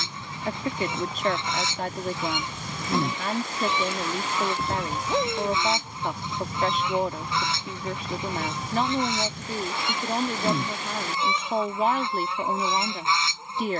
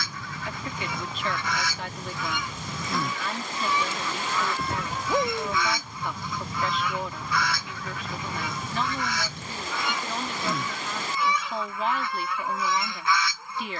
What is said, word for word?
A cricket would chirp outside the wigwam. Ants slither in the leaf full of berries, or a hawk puffed for fresh water with feverish little mouth. Not knowing what to do, he could only rub her hands and call wildly for Onawandah. Dear,